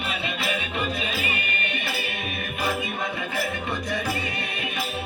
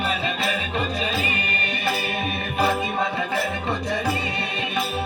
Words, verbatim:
नगर को चली, फातिमा नगर को चली।